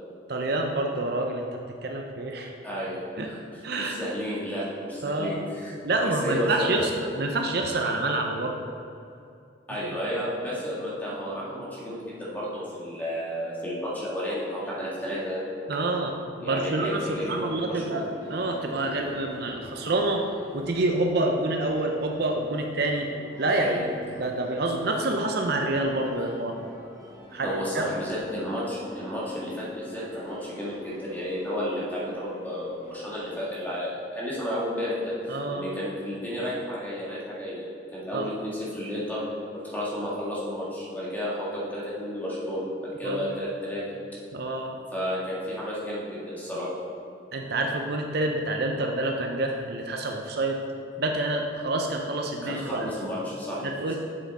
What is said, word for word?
طريقة برضه يا راجل أنت بتتكلم في إيه؟ أيوه مستاهلين لعبة آه، مستاهلين، لأ ما هو بس ما ينفعش مثلًا يخسر ما ينفعش يخسر على ملعبه برضه. أيوه، أيوه بس ما أنت هو عمل ماتش جامد جدًا برضه في ال في الماتش الأولاني اللي هو بتاع تلاتة، تلاتة ده، آه، يعني برشلونة اتنين صفر سبحان الله تبقى لبرشلونة. آه، تبقى كان خسرانة وتيجي هوبا الجون الأول، هوبا الجون التاني، لأ يعني ده ده بيهزر، نفس اللي حصل مع الريال برضه والله. حاجة هو الصراحة بالذات الماتش الماتش اللي فات بالذات كان ماتش جامد جدًا، يعني اللي هو اللي بتاع الإنتر ب برشلونة اللي فات اللي كان لسه ملعوب امبارح ده، اللي آه. كانت الدنيا رايحة جاية، رايحة جاية، كان الأول آه. اتنين صفر للإنتر، قُلت خلاص هُم هيخلصوا الماتش، وبعد كده راحوا جابوا تلاتة اتنين لبرشلونة، بعد كده بقى آه. تلاتة تلاتة آه. فكان في حماس جامد جدًا الصراحة. أنت عارف الجون التالت بتاع الإنتر ده لو كان جه اللي اتحسب offside ده كان خلاص كان خلص كان الدنيا خلّص الماتش صح.